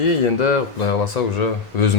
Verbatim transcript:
Endi xudo xolasa уже o'zim